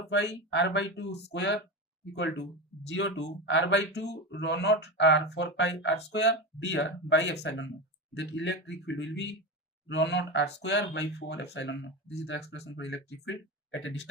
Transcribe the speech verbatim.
by r by two square equal to zero to r by two rho naught r four pi r square dr by epsilon naught. That electric field will be rho naught r square by four epsilon naught. This is the expression for electric field at a distance